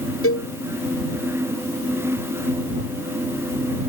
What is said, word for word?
(no speech)